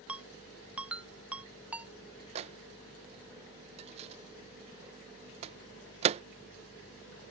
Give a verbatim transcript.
(no speech)